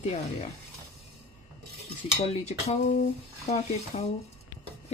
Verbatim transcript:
掉了，就是管理一口，大个口。